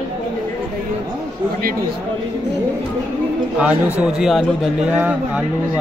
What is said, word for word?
आलू सूजी, आलू दलिया, आलू